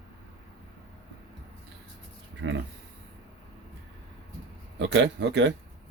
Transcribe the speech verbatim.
I'm trying to... Okay, okay.